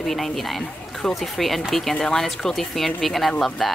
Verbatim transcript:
to be ninety-nine. Cruelty-free and vegan. Their line is cruelty-free and vegan. I love that.